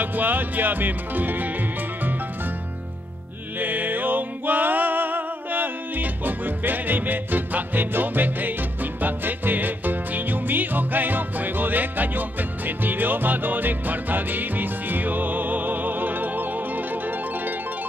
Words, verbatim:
Guayamembe, León Guarani, Pomui Pereime, Aenome, Ei, Imbajete, Iñumi, Ocaino, Fuego de Cañón, Gentileo Madone, cuarta división.